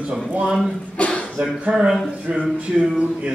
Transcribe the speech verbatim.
of one, the current through two is